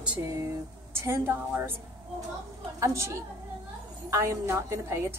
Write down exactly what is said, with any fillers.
to ten dollars, I'm cheap. I am not going to pay a